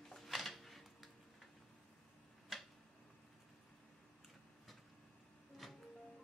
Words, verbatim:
(no speech)